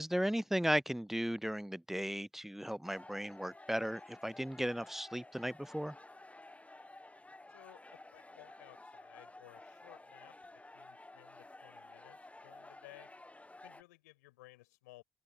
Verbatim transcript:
Is there anything I can do during the day to help my brain work better if I didn't get enough sleep the night before? So, a quick walk outside or a short nap between ten to twenty minutes during the day can really give your brain a small